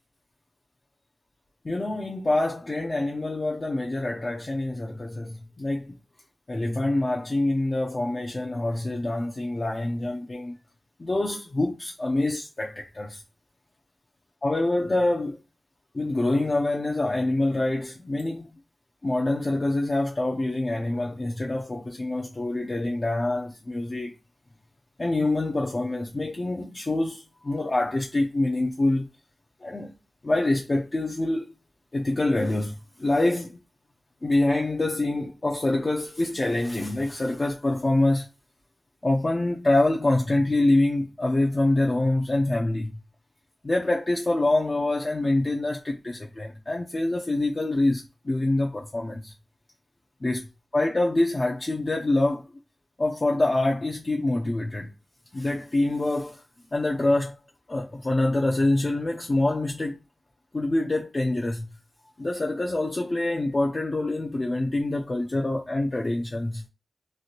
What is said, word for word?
You know, in past, trained animals were the major attraction in circuses, like elephant marching in the formation, horses dancing, lion jumping. Those hoops amaze spectators. However, the with growing awareness of animal rights, many modern circuses have stopped using animals instead of focusing on storytelling, dance, music, and human performance, making shows more artistic, meaningful, and while respectful ethical values. Life behind the scene of circus is challenging. Like circus performers often travel constantly, living away from their homes and family. They practice for long hours and maintain a strict discipline and face a physical risk during the performance. Despite of this hardship, their love of for the art is keep motivated. That teamwork and the trust uh, of another essential make small mistake could be that dangerous. The circus also play an important role in preventing the culture of- and traditions.